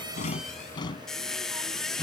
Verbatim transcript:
(no speech)